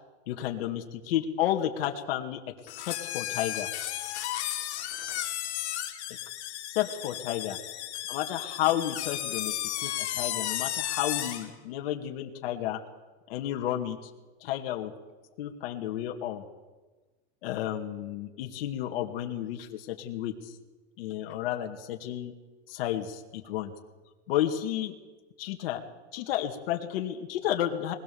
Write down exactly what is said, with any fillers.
You can domesticate all the cat family except for tiger. Except for tiger. No matter how you try to domesticate a tiger, no matter how you never given tiger any raw meat, tiger will still find a way of um, eating you up when you reach the certain weight, uh, or rather the certain size it wants. But you see, cheetah, cheetah is practically, cheetah don't